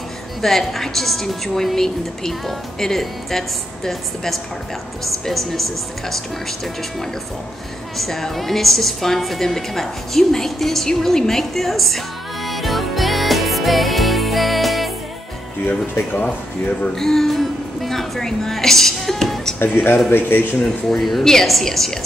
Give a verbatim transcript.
But I just enjoy meeting the people. It is, that's that's the best part about this business is the customers. They're just wonderful. So, and it's just fun for them to come out. You make this? You really make this? Do you ever take off? Do you ever? Um, not very much. Have you had a vacation in four years? Yes, yes, yes.